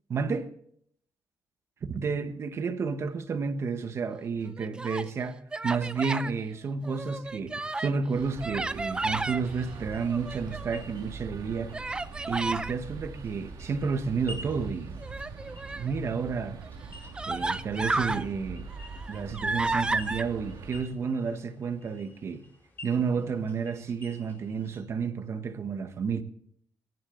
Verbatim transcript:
Mande. Te, te quería preguntar justamente de eso, o sea, y Oh my te, te god, decía, they're más bien everywhere! eh, son cosas Oh my que, son god, recuerdos que they're eh, cuando tú los everywhere! ves te dan mucha nostalgia, mucha alegría, They're y te everywhere! das cuenta que siempre lo has tenido todo, y They're everywhere! mira, ahora Oh eh, my tal vez god! eh, las situaciones han cambiado, y que es bueno darse cuenta de que de una u otra manera sigues manteniendo eso tan importante como la familia.